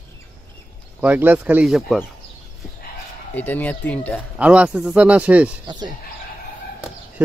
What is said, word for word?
কয় গ্লাস খালি হিসাব কর এটা নিয়ে তিনটা আরো আছে চাচা না শেষ আছে